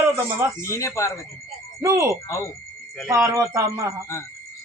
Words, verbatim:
నేనే పార్వతి. నువ్వు? అవు పార్వతమ్మ.